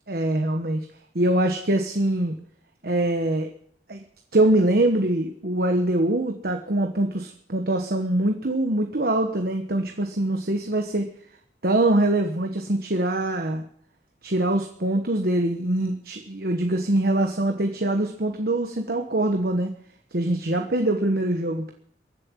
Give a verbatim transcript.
É, realmente. E eu acho que assim, é, que eu me lembre, o L D U tá com uma pontu- pontuação muito, muito alta, né? Então, tipo assim, não sei se vai ser tão relevante assim tirar, tirar os pontos dele. Em ti- eu digo assim, em relação a ter tirado os pontos do Central Córdoba, né? Que a gente já perdeu o primeiro jogo.